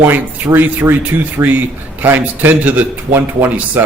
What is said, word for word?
point three three two three times ten to the one twenty-seven.